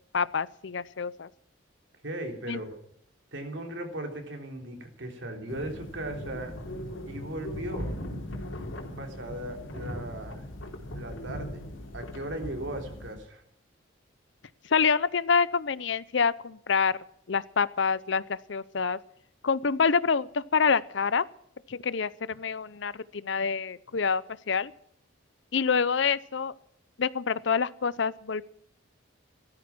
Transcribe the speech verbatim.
papas y gaseosas. Ok, En- pero tengo un reporte que me indica que salió de su casa y volvió pasada la, la tarde. ¿A qué hora llegó a su casa? Salió a una tienda de conveniencia a comprar las papas, las gaseosas. Compré un par de productos para la cara porque quería hacerme una rutina de cuidado facial. Y luego de eso, de comprar todas las cosas, volví